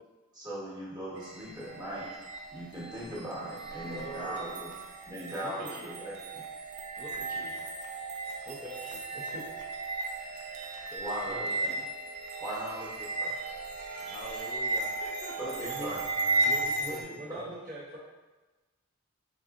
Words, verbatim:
So when you go to sleep at night, you can think about it, and then God will, then God will direct you. Look at you. Look at you. Why not? Why not look at Christ? Hallelujah. Look at Christ. When I look at Christ.